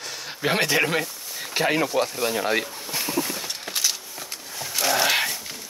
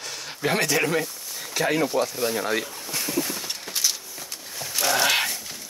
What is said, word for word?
Voy a meterme, que ahí no puedo hacer daño a nadie.